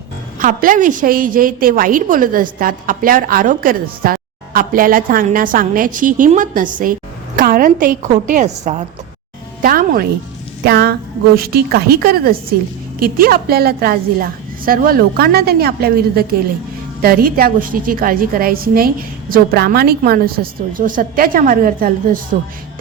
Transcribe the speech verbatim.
आपल्याविषयी जे ते वाईट बोलत असतात, आपल्यावर आरोप करत असतात, आपल्याला सांगण्या सांगण्याची हिंमत नसते, कारण ते खोटे असतात. त्यामुळे त्या गोष्टी काही करत असतील, किती आपल्याला त्रास दिला, सर्व लोकांना त्यांनी आपल्या विरुद्ध केले, तरी त्या गोष्टीची काळजी करायची नाही. जो प्रामाणिक माणूस असतो, जो सत्याच्या मार्गावर चालत असतो,